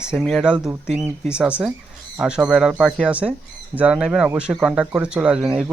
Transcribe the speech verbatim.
Semi adult দু তিন piece আছে আর সব অ্যাডাল পাখি আছে। যারা নেবেন অবশ্যই কন্ট্যাক্ট করে চলে আসবেন।